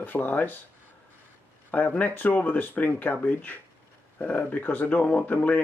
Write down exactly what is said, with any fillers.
flies. I have necked over the spring cabbage uh, because I don't want them laying